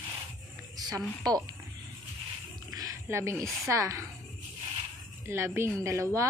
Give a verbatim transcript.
sampo, labing isa, labing dalawa,